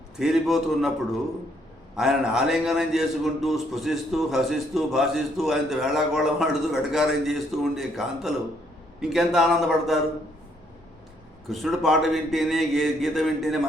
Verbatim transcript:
తేలిపోతున్నప్పుడు ఆయనను ఆలింగనం చేసుకుంటూ స్పృశిస్తూ హసిస్తూ భాషిస్తూ ఆయనతో వేళాకోళమాడుతూ వెటకారం చేస్తూ ఉండే కాంతలు ఇంకెంత ఆనందపడతారు. కృష్ణుడు పాట వింటేనే గీ గీత వింటేనే